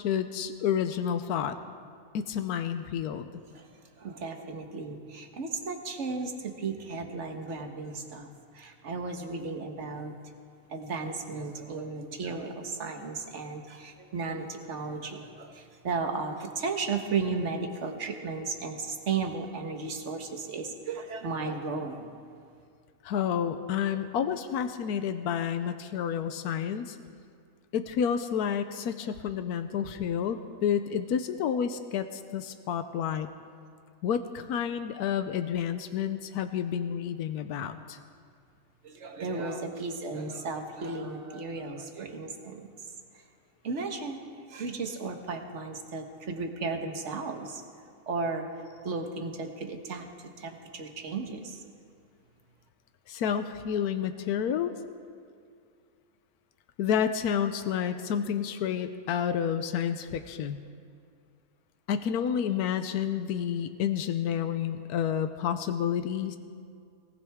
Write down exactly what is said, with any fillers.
its original thought. It's a minefield. Definitely. And it's not just the big headline grabbing stuff. I was reading about advancement in material science and nanotechnology. The uh, potential for new medical treatments and sustainable energy sources is mind blowing. Oh, I'm always fascinated by material science. It feels like such a fundamental field, but it doesn't always get the spotlight. What kind of advancements have you been reading about? There was a piece on self healing materials, for instance. Imagine bridges or pipelines that could repair themselves, or clothing that could adapt to temperature changes. Self healing materials? That sounds like something straight out of science fiction. I can only imagine the engineering uh, possibilities.